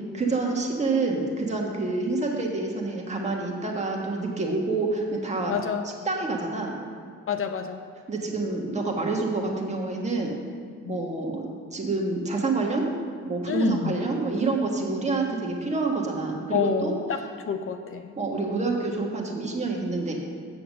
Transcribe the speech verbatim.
그전 식은 그전 그 행사들에 대해서는 가만히 있다가 또 늦게 오고 다 맞아. 식당에 가잖아. 맞아, 맞아. 근데 지금 너가 말해준 거 같은 경우에는 뭐 지금 자산 관련, 뭐 부동산 응. 관련, 뭐 이런 거 지금 우리한테 되게 필요한 거잖아. 그리고 또 어, 딱 좋을 것 같아. 어, 우리 고등학교 졸업한 지금 이십 년이 됐는데